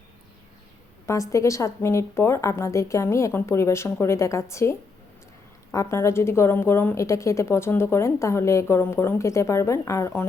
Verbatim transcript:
পাঁচ থেকে সাত মিনিট পর আপনাদেরকে আমি এখন পরিবেশন করে দেখাচ্ছি। আপনারা যদি গরম গরম এটা খেতে পছন্দ করেন তাহলে গরম গরম খেতে পারবেন, আর অনেক